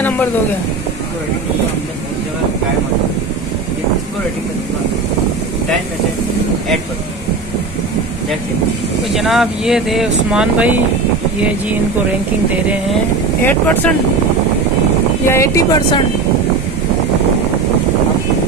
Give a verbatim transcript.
Number दोगे? तो जनाब ये थे उस्मान भाई, ये जी इनको रैंकिंग दे रहे हैं एट परसेंट या एटी परसेंट।